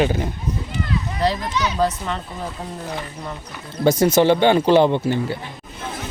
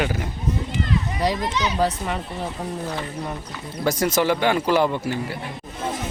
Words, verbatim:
ದಯವಿಟ್ಟು ಬಸ್ ಮಾಡ್ಕೋಬೇಕಂದ್ರೆ ಇದು ಮಾಡ್ಕೊತೀವಿ. ಬಸ್ಸಿನ ಸೌಲಭ್ಯ ಅನುಕೂಲ ಆಗ್ಬೇಕು ನಿಮಗೆ.